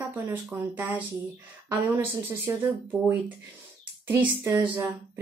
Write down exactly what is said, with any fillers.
cap en el contagi, va haver una sensació de buit, tristesa.